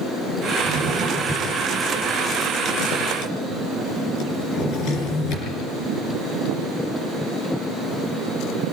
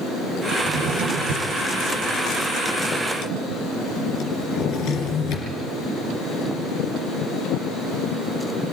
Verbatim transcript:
(no speech)